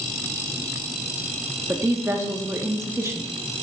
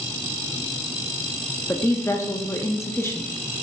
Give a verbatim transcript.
But these vessels were insufficient.